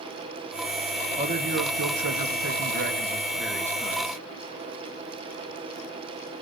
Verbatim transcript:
Other heroes killed treasure protecting dragons with fairy stones.